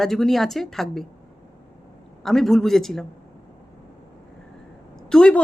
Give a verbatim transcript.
রাজগুনি আছে, থাকবে। আমি ভুল বুঝেছিলাম। তুই